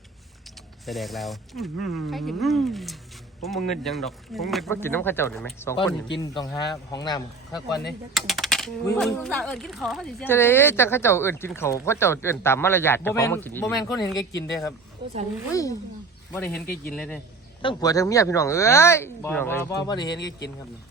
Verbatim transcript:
ไปแดกเราใครกินผมมึงเงินยังดอกผมเงินว่ากินน้ำข้าวเจ้าได้ไหมสองคนกินต้องหาห้องน้ำข้าวกวนนี่คนสาวเอิญกินเขาเขาจะได้จะข้าวเจ้าเอิญกินเขาเพราะเจ้าเอิญตามมารยาทจะเขามากินอีกโบแมนคนเห็นแกกินได้ครับบ่ได้เห็นแกกินเลยเด้ทั้งผัวทั้งเมียพี่น้องเอ้ยบ่บ่บ่บ่ได้เห็นแกกินครับ